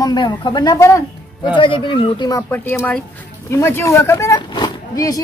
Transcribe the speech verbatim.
ખબર ના પડે ને તો જોજે પેલી મોટી માપ પટ્ટી અમારી એમાં કેવું હોય ખબર ને